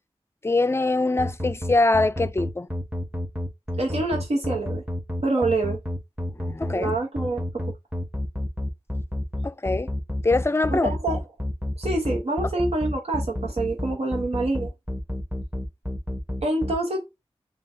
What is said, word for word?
¿Tiene una asfixia de qué tipo? Él tiene una asfixia leve, pero leve. Ok. Nada que me preocupe. Ok. ¿Tienes alguna pregunta? Sí, sí, vamos a seguir con el mismo caso, para seguir como con la misma línea. Entonces,